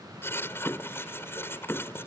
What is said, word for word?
(no speech)